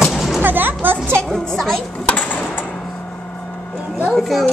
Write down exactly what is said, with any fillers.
For that, let's check inside. Okay.